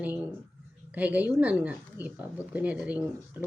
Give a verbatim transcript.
ning kahigayunan nga gipabot ko niya diring